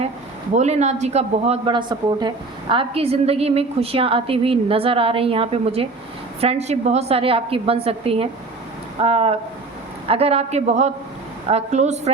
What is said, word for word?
भोलेनाथ जी का बहुत बड़ा सपोर्ट है। आपकी ज़िंदगी में खुशियाँ आती हुई नज़र आ रही हैं यहाँ पे मुझे। फ्रेंडशिप बहुत सारे आपकी बन सकती हैं। आ, अगर आपके बहुत क्लोज़ फ्रेंड